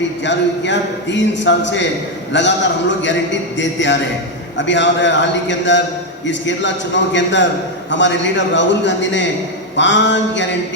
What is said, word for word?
क्या तीन साल से लगातार हम लोग गारंटी देते आ रहे हैं। अभी हाल ही के अंदर इस केरला चुनाव के अंदर हमारे लीडर राहुल गांधी ने पांच गारंटी